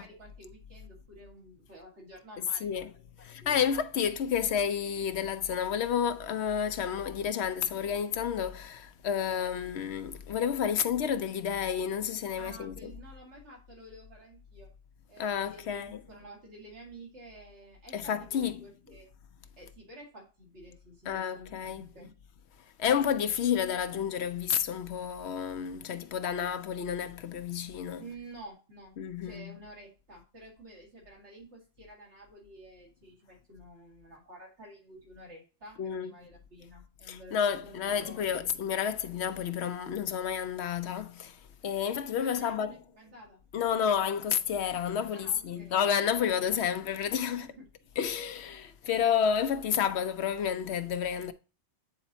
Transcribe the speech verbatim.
magari qualche weekend oppure un, cioè, qualche giorno a mare. Sì. Eh, infatti tu che sei della zona, volevo, eh, cioè mo- di recente stavo organizzando, ehm, volevo fare il Sentiero degli Dei, non so se ne hai mai Ah, sentito. be- no, non l'ho mai fatto, lo volevo fare anch'io. Ah, ok. Eh, con una notte delle mie amiche. È È impegnativo fatti? perché... Eh sì, però è fattibile, sì, sì, Ah, ok. assolutamente. È un po' difficile da raggiungere, ho visto un po', cioè tipo da Napoli non è proprio vicino. No, no, c'è Mhm. un'oretta, però è come cioè, per andare in costiera da Napoli eh, ci, ci metti uno- una quaranta minuti, un'oretta e ne Mm. vale la pena. È un No, veramente un vabbè, tipo io, il mio ragazzo è di Napoli, però non sono mai andata. E infatti proprio Ah, no, non è sabato... mai andata? No, no, in costiera, a Napoli Ah, sì. No, ok. vabbè, a Napoli vado sempre praticamente. Però infatti sabato probabilmente dovrei andare.